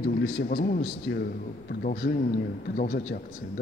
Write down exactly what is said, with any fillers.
Делали все возможности продолжения, продолжать акции. Да?